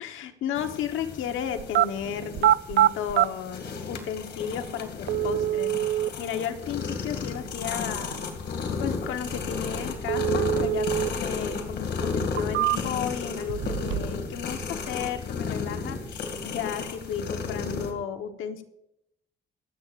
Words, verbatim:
No, sí requiere tener distintos utensilios para hacer postres. Mira, yo al principio sí lo hacía, pues con lo que tenía en casa, pero ya como se, como se convirtió en un hobby, en algo que me, que me gusta hacer, que me relaja, ya sí fui comprando utensilios